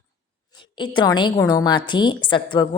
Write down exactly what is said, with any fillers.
એ ત્રણેય ગુણોમાંથી સત્વગુણ